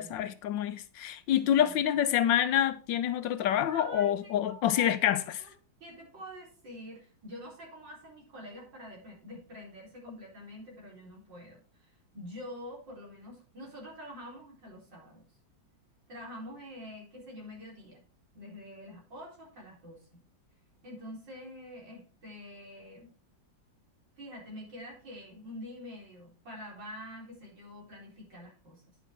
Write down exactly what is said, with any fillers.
sabes cómo es. ¿Y tú los fines de semana tienes otro trabajo o, o, o si descansas? ¿Qué te puedo decir? Yo no sé cómo hacen mis colegas para depre- desprenderse completamente, pero yo no puedo. Yo, por lo menos, nosotros trabajamos hasta los sábados. Trabajamos, eh, qué sé yo, mediodía, desde las ocho hasta las doce. Entonces, este, fíjate, me queda que un día y medio para lavar, qué sé yo, planificar las cosas.